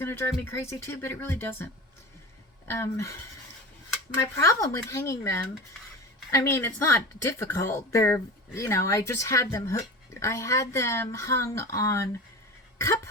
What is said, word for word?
gonna drive me crazy too, but it really doesn't. Um, my problem with hanging them, I mean, it's not difficult. They're, you know, I just had them hooked. I had them hung on cup